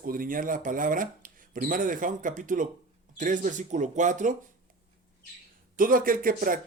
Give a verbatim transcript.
escudriñar la palabra. Primera de Juan capítulo tres versículo cuatro. Todo aquel que practica